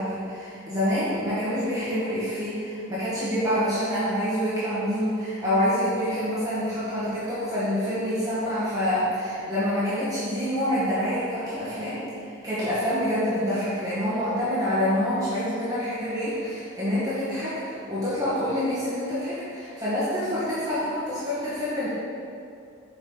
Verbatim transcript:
زمان ما كانوش بيحلبوا الإفيه، ما كانش بيبقى علشان عايزه يطلع ميم او عايز يتذكر مثلا يتحط على تيك توك فالفيلم يسمع. فلما ما كانتش دي نوع الدعاية بتاعت الافلام كانت الافلام بجد بتضحك، لان هو معتمد على ان هو مش عايز منك حاجة غير ان انت تضحك وتطلع تقول للناس ان انت ضحكت، فالناس تدخل تدفع تمن تذكرة الفيلم